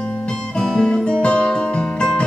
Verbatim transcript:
(no speech)